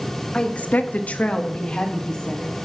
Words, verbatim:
I expect the trail will be heavy, he said.